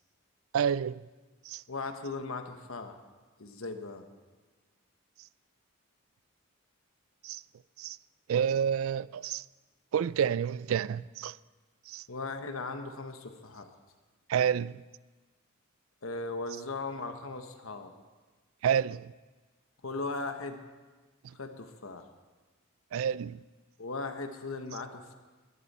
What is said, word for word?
ايوه. واحد فضل معاه تفاح، ازاي بقى؟ آه، قول تاني قول تاني. واحد عنده خمس تفاحات. حلو. آه، وزعهم على خمس صحاب. حلو. كل واحد خد تفاح. حلو. واحد فضل معاه تفاح.